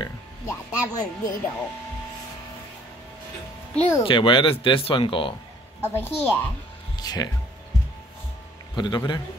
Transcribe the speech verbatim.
Yeah, that one's little. Blue. Okay, where does this one go? Over here. Okay. Put it over there.